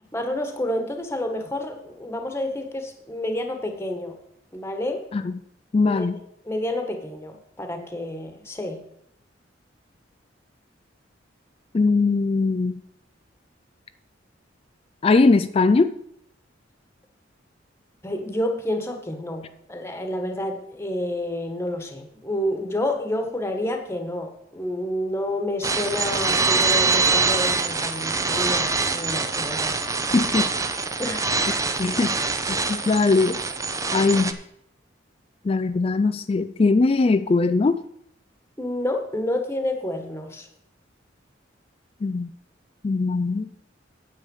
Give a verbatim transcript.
Marrón oscuro, entonces a lo mejor vamos a decir que es mediano pequeño, ¿vale? Ah, vale. Me- mediano pequeño, para que... Sí. Mm, ¿hay en España? Eh, Yo pienso que no, la, la verdad eh, no lo sé. Mm, Yo, yo juraría que no. Mm, No me suena que lo hayan encontrado en otro país. No, no, la verdad. Vale. Ay, la verdad no sé. ¿Tiene cuernos? No, no tiene cuernos. Mm, vale.